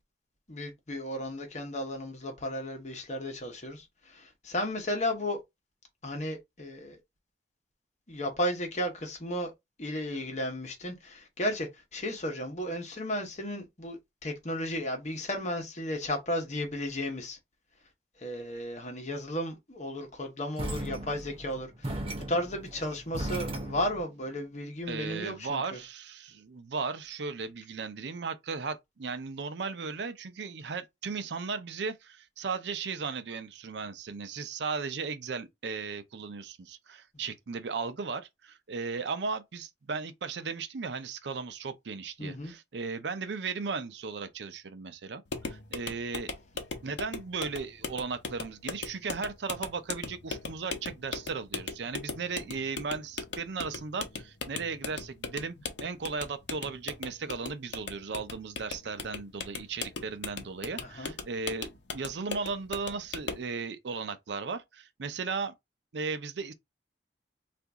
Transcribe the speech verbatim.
Büyük bir oranda kendi alanımızla paralel bir işlerde çalışıyoruz. Sen mesela bu hani e, yapay zeka kısmı ile ilgilenmiştin. Gerçi şey soracağım. Bu endüstri mühendisliğinin bu teknoloji ya bilgisayar mühendisliğiyle çapraz diyebileceğimiz e, hani yazılım olur, kodlama olur, yapay zeka olur. Bu tarzda bir çalışması var mı? Böyle bir bilgim benim Ee, yok var. çünkü. Var. Şöyle bilgilendireyim. Hakika, hat, yani normal böyle. Çünkü her tüm insanlar bizi sadece şey zannediyor endüstri mühendislerine. Siz sadece Excel e, kullanıyorsunuz şeklinde bir algı var. E, ama biz ben ilk başta demiştim ya hani skalamız çok geniş Hı diye. hı. E, ben de bir veri mühendisi olarak çalışıyorum mesela. E, Neden böyle olanaklarımız geniş? Çünkü her tarafa bakabilecek, ufkumuzu açacak dersler alıyoruz. Yani biz nere e, mühendisliklerin arasında nereye gidersek gidelim en kolay adapte olabilecek meslek alanı biz oluyoruz aldığımız derslerden dolayı, içeriklerinden dolayı. Aha. E, Yazılım alanında da nasıl e, olanaklar var? Mesela e, bizde